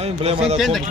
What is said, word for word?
Emblema da